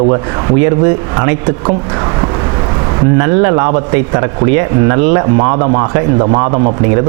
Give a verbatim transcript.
உயர்வு அனைத்துக்கும் நல்ல லாபத்தை தரக்கூடிய நல்ல மாதமாக இந்த மாதம் அப்படிங்கிறது